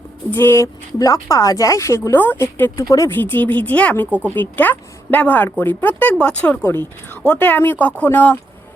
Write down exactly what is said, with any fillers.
যে ব্লক পাওয়া যায় সেগুলো একটু একটু করে ভিজিয়ে ভিজিয়ে আমি কোকোপিটটা ব্যবহার করি, প্রত্যেক বছর করি। ওতে আমি কখনো